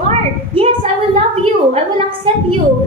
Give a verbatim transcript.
Yes, I will love you. I will accept you.